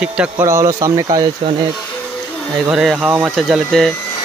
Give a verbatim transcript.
ঠিকঠাক করা হলো, সামনে কাজ আছে অনেক। এই ঘরে হাওয়া মাছের জালেতে